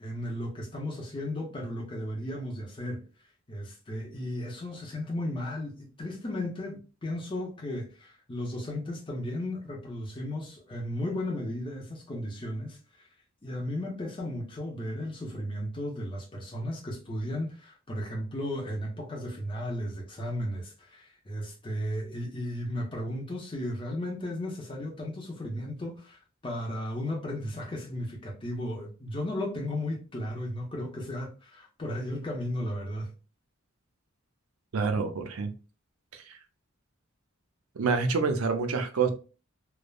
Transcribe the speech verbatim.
en lo que estamos haciendo, pero lo que deberíamos de hacer. Este, y eso se siente muy mal. Y tristemente, pienso que los docentes también reproducimos en muy buena medida esas condiciones. Y a mí me pesa mucho ver el sufrimiento de las personas que estudian, por ejemplo, en épocas de finales, de exámenes. Este, y, y me pregunto si realmente es necesario tanto sufrimiento para un aprendizaje significativo. Yo no lo tengo muy claro y no creo que sea por ahí el camino, la verdad. Claro, Jorge. Me has hecho pensar muchas cosas,